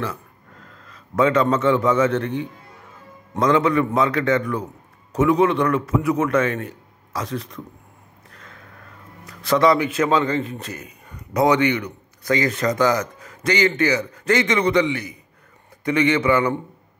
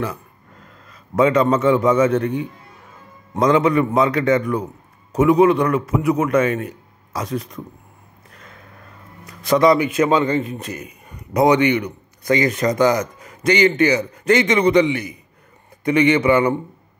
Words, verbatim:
బయట అమ్మకాలు బాగా జరిగి మదనపల్లి మార్కెట్ యార్డులో కొనుగోలు ధరలు పుంజుకుంటాయని ఆశిస్తూ సదా మీ క్షేమాన్ని కాంక్షించే భవదీయుడు సయ్యద్ షహతాద్ జై ఎన్టీఆర్, జై తెలుగు తల్లి, తెలుగే ప్రాణం